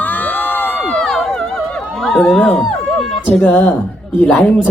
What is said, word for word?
왜냐면 제가 이 라임